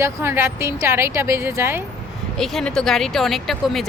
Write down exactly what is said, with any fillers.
যখন রাত তিনটা আড়াইটা বেজে যায় এখানে তো গাড়িটা অনেকটা কমে যায়।